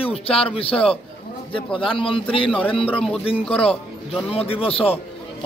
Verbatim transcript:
उत्साह विषय जे प्रधानमंत्री नरेंद्र मोदी जन्मदिवस